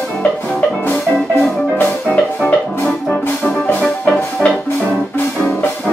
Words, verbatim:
(no speech)